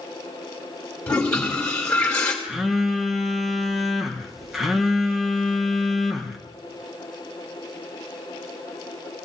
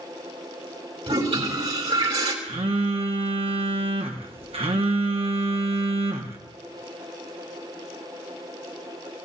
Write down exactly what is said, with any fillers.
(no speech)